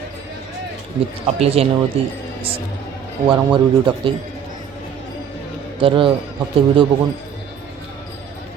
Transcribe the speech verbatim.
मी आपल्या चॅनलवरती वारंवार व्हिडिओ टाकतो आहे, तर फक्त व्हिडिओ बघून